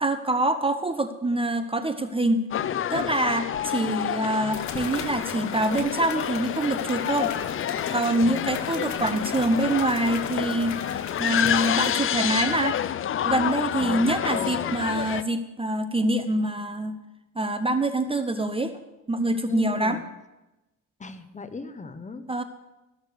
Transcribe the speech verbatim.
Ờ, có có khu vực, ờ, có thể chụp hình, tức là chỉ, ờ, hình như là chỉ vào bên trong thì mới không được chụp thôi. Còn những cái khu vực quảng trường bên ngoài thì, ờ, bạn chụp thoải mái mà. Gần đây thì nhất là dịp mà dịp, ờ, kỷ niệm mà, ờ, ba mươi tháng tư vừa rồi ấy, mọi người chụp nhiều lắm. Ừm. À, vậy á hả? Ờ.